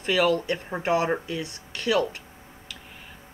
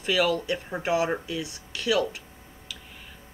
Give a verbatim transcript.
feel if her daughter is killed.